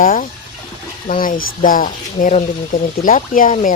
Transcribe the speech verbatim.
mga isda. Meron din kami tilapia, meron